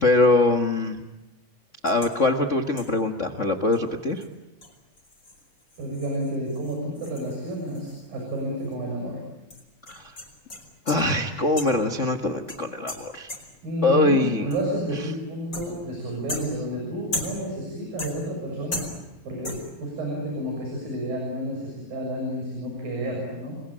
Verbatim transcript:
Pero, mm, a ver, ¿cuál fue tu última pregunta? ¿Me la puedes repetir? Prácticamente de cómo tú te relacionas actualmente con el amor. Ay, ¿cómo me relaciono actualmente con el amor? Mm, Ay, lo haces desde un punto de solvencia, donde tú no necesitas de otra persona, porque justamente como que ese es el ideal, no necesitar a alguien, sino querer, ¿no?